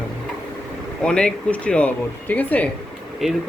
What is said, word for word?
অনেক পুষ্টির অভাব, ঠিক আছে? এরকম